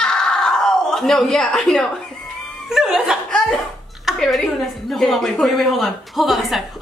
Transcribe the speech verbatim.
Ow! No, yeah, I know. No, that's not. Okay, ready? No, that's, no, hold on, wait, wait, wait, hold on. Hold on a sec.